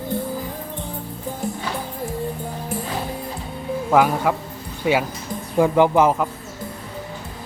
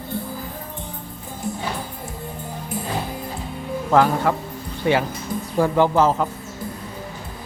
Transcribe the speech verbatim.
ฟังนะครับเสียงเปิดเบาๆครับ